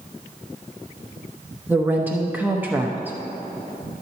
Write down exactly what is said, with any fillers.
The rental contract.